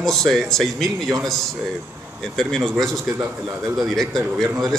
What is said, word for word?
Tenemos eh, seis mil millones eh, en términos gruesos, que es la, la deuda directa del gobierno del Estado.